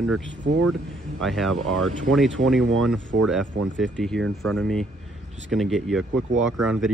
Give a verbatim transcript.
Hendricks Ford. I have our twenty twenty-one Ford F one fifty here in front of me. Just going to get you a quick walk around video.